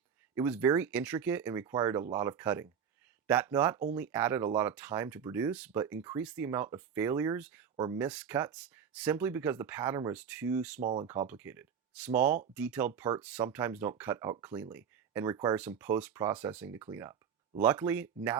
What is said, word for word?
It was very intricate and required a lot of cutting. That not only added a lot of time to produce, but increased the amount of failures or missed cuts simply because the pattern was too small and complicated. Small, detailed parts sometimes don't cut out cleanly and require some post-processing to clean up. Luckily, now